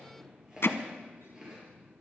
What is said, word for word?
(no speech)